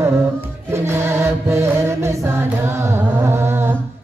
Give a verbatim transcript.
كنابر مسالا